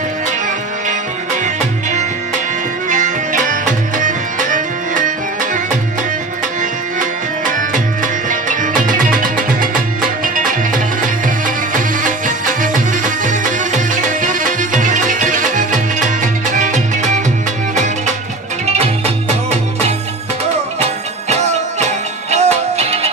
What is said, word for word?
(no speech)